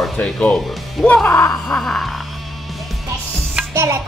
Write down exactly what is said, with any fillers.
take over.